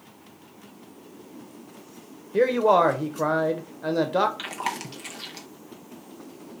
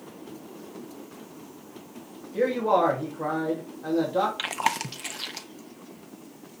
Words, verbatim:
Here you are, he cried, and the doc...